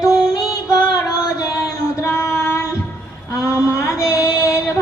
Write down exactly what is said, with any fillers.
তুমি করো যেন ত্রাণ আমাদের।